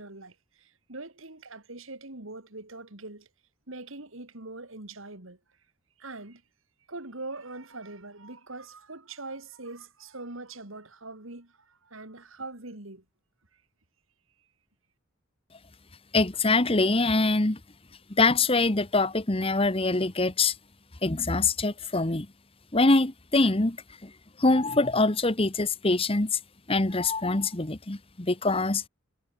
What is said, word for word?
your life. Do you think appreciating both without guilt, making it more enjoyable, and could go on forever because food choice says so much about how we and how we live. Exactly, and that's why the topic never really gets exhausted for me. When I think home food also teaches patience and responsibility because